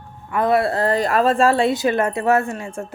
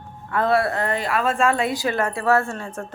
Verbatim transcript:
आवाज आवाज आला ईशूला ते वाजण्याचा.